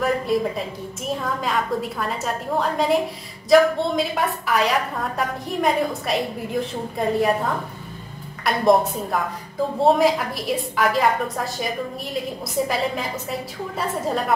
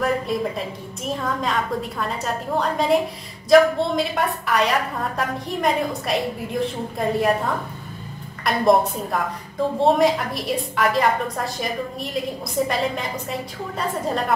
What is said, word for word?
Play button की। जी हाँ, मैं आपको दिखाना चाहती हूँ और मैंने जब वो मेरे पास आया था तब ही मैंने उसका एक वीडियो शूट कर लिया था अनबॉक्सिंग का, तो वो मैं अभी इस आगे आप लोग के साथ शेयर करूँगी। लेकिन उससे पहले मैं उसका एक छोटा सा झलक